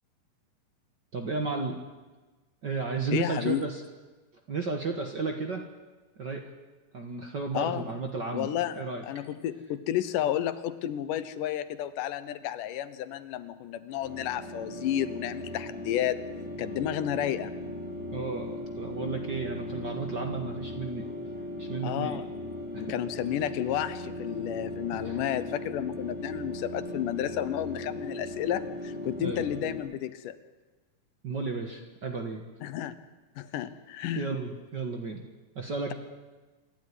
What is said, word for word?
طب ايه يا معلم؟ إيه عايزين ايه يا نسأل شوية حبيبي. أس... نسأل شوية أسئلة كده رايق، هنختبر بعض في اه المعلومات العامة، ايه والله انا رأيك؟ كنت كنت لسه هقول لك حط الموبايل شويه كده وتعالى نرجع لايام زمان لما كنا بنقعد نلعب فوازير ونعمل تحديات. كانت دماغنا رايقه. اه طب بقول لك ايه، انا في المعلومات العامة ما فيش مني، مش مني اه اتنين. كانوا مسمينك الوحش في ال- في المعلومات. فاكر لما كنا بنعمل مسابقات في المدرسه ونقعد نخمن الاسئله؟ كنت انت اللي ايوه، دايما بتكسب. امال يا باشا، عيب عليك. يلا يلا بينا. أسألك